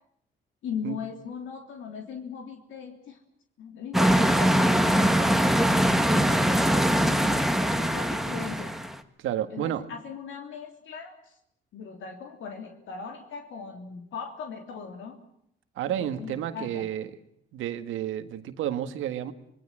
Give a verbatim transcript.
Y no es monótono, no es el mismo beat de... Ya, ya, el mismo... Claro, entonces, bueno. Hacen una mezcla brutal como con electrónica, con pop, con de todo, ¿no? Ahora hay un tema que, de, de, del tipo de música, digamos,